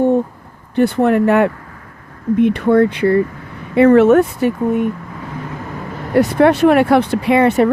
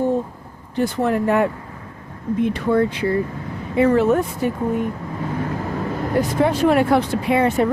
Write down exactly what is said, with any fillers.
People just want to not be tortured. And realistically, especially when it comes to parents,